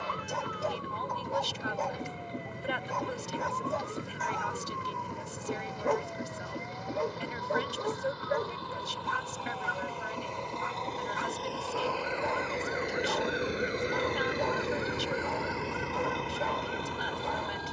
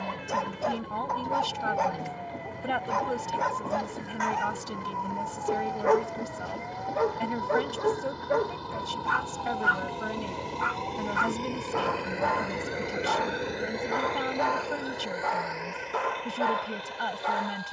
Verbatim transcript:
to detain all English travelers, but at the post offices Henry Austen gave the necessary orders herself, and her French was so perfect that she passed everywhere for a native, and her husband escaped under the police protection of his well-founded courage and cleverness, which would appear to us as meant